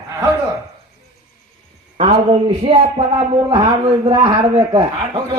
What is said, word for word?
ಹೌದು. ಅದು ವಿಷಯ ಪದ ಮೂರ್ದ ಹಾಡಿದ್ರ ಹಾಡ್ಬೇಕ.